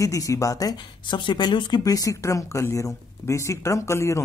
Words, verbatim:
सीधी सी बात है, सबसे पहले उसकी बेसिक टर्म क्लियर हो, बेसिक टर्म क्लियर हो